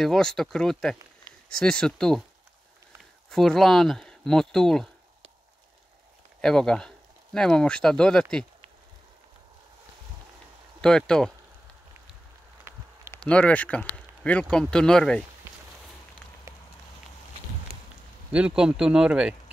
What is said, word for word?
Vostokrute, svi su tu. Furlan, Motul. Evo ga, nemamo šta dodati. To je to. Norveška. Welcome to Norway. Welcome to Norway.